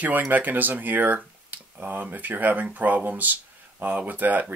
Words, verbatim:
queuing mechanism here. Um, if you're having problems uh, with that,